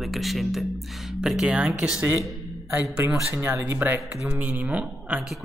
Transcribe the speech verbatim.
decrescente, perché anche se hai il primo segnale di break di un minimo, anche qui